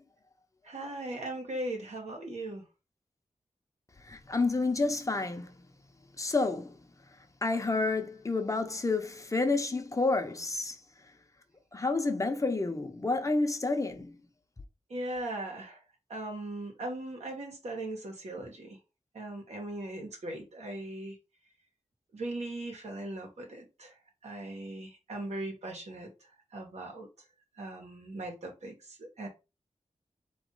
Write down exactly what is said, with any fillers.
Hi, I'm great. How about you? I'm doing just fine. So, I heard you're about to finish your course. How has it been for you? What are you studying? Yeah, um, I'm I've been studying sociology. Um, I mean, it's great. I really fell in love with it. I am very passionate about um, my topics. And